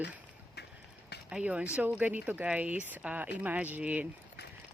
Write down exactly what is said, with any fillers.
Ayun, so ganito guys, uh, imagine